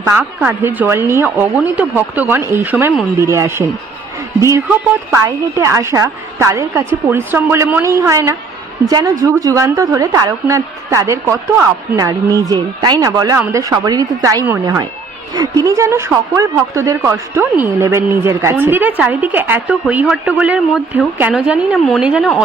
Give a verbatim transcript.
বাঁক কাঁধে জল নিয়ে অগণিত ভক্তগণ এই সময় মন্দিরে আসেন। দীর্ঘ পথ পায়ে হেঁটে আসা তাদের কাছে পরিশ্রম বলে মনেই হয় না, যেন যুগ যুগান্ত ধরে তারকনাথ তাদের কত আপনার নিজের, তাই না বলো? আমাদের সবারই তো তাই মনে হয়। তিনি যেন সকল ভক্তদের কষ্ট নিয়ে নেবেন নিজের কাছে। মন্দিরের চারিদিকে এত হই হট্টগোলের মধ্যেও কেন জানি না মনে যেন